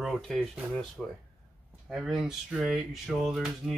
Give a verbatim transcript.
rotation this way. Everything's straight, your shoulders, knees.